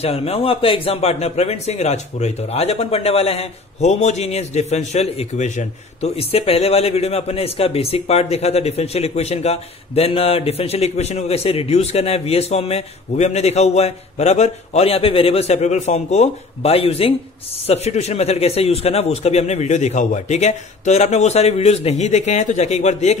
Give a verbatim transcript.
मैं हूं आपका एग्जाम पार्टनर प्रवीण सिंह राजपुरोहित और आज अपन पढ़ने वाले हैं होमोजीनियस डिफरेंशियल इक्वेशन। तो इससे पहले वाले वीडियो में अपन ने इसका बेसिक पार्ट देखा था डिफरेंशियल इक्वेशन का, देन डिफरेंशियल इक्वेशन को कैसे रिड्यूस करना है वीएस फॉर्म में वो भी हमने देखा हुआ है बराबर। और यहाँ पे वेरिएबल सेपरेबल फॉर्म को बाय यूजिंग सब्स्टिट्यूशन मेथड कैसे यूज करना वो उसका भी हमने वीडियो देखा हुआ है। ठीक है, तो अगर आपने वो सारे वीडियोज नहीं देखे हैं तो जाके एक बार देख